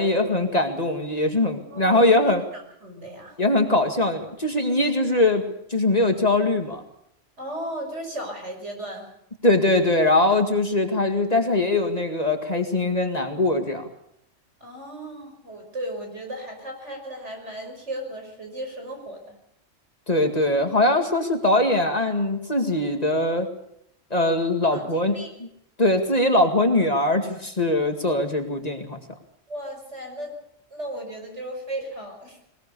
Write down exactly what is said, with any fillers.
也很感动，也是很，然后也很感动的呀。也很搞笑那种，就是一就是就是没有焦虑嘛。哦，就是小孩阶段。对对对，然后就是他就，但是也有那个开心跟难过这样。哦，我对我觉得还他拍的还蛮贴合实际生活的。对对，好像说是导演按自己的呃老哦，婆，经历。对自己老婆女儿就是做了这部电影，好像。哇塞，那那我觉得就是非常